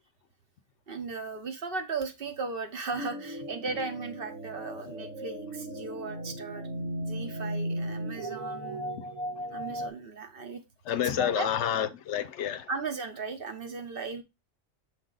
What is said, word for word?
And uh, we forgot to speak about entertainment factor. Netflix, Jio Hotstar, Z five, Amazon, Amazon. La- It, it's Amazon, called aha, like yeah. Amazon, right? Amazon Live.